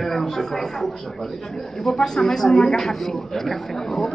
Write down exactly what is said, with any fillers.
Eu vou passar mais uma garrafinha de café.